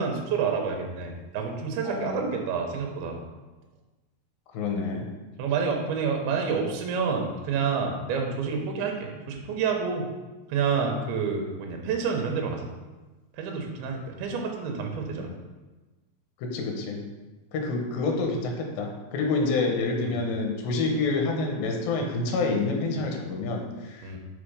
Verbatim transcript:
숙소를 알아봐야겠네. 야, 그럼 좀 살짝 까다롭겠다, 생각보다. 그러네. 그럼 만약에, 만약에, 만약에 없으면 그냥 내가 그럼 조식을 포기할게. 조식 포기하고 그냥 그 뭐냐 펜션 이런 데로 가자. 펜션도 좋긴 하니까. 펜션 같은 데 담면 되잖아. 그치, 그치. 그, 그, 그것도 괜찮겠다. 그리고 이제 예를 들면은 조식을 하는 레스토랑 근처에 있는 펜션을 잡으면 음.